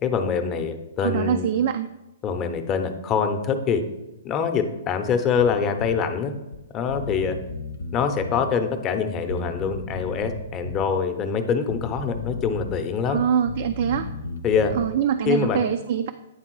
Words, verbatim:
Cái phần mềm này Ờ, nó là tên gì ấy bạn? cái phần mềm này tên là Cold Turkey, nó dịch tạm sơ sơ là gà tây lạnh á. Đó, thì, ờ, nó sẽ có trên tất cả những hệ điều hành luôn, iOS, Android, trên máy tính cũng có nữa, nói chung là tiện lắm. Ờ, tiện thế á? Thì, à, Ờ, nhưng mà cái khi này mà nó về bạn cái gì ấy bạn?